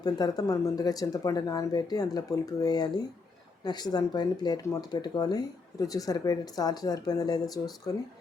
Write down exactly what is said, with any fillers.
అయిపోయిన తర్వాత మనం ముందుగా చింతపండు నానబెట్టి అందులో పులుపు వేయాలి. నెక్స్ట్ దానిపైన ప్లేట్ మూత పెట్టుకొని రుచికి సరిపోయేటట్టు సాల్ట్ సరిపోయిందో లేదో చూసుకొని